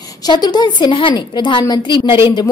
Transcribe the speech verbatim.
शत्रुघ्न सिन्हा ने प्रधानमंत्री नरेंद्र